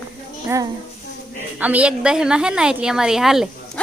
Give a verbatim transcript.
હા અમે એક દહેમાં હે ને એટલે અમારી હાલે